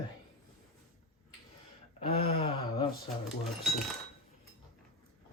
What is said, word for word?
Okay. Ah, that's how it works.